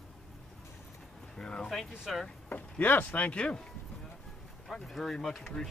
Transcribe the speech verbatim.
You know. Well, thank you, sir. Yes, thank you. Yeah. Very much appreciated.